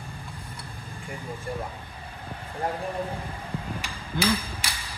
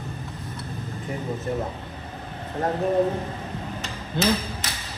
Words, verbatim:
Oke, mau coba. Salam dulu. Hmm?